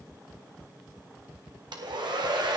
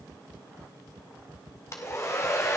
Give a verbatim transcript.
(no speech)